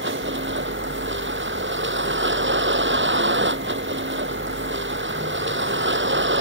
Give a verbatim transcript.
(no speech)